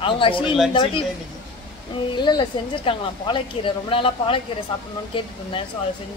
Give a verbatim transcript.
அவங்க ஆக்சுவலி இந்த வாட்டி இல்லை இல்லை செஞ்சுருக்காங்களாம் பாலக்கீரை. ரொம்ப நாளாக பாலக்கீரை சாப்பிடணும்னு கேட்டுட்டு இருந்தேன். ஸோ அதை செஞ்சு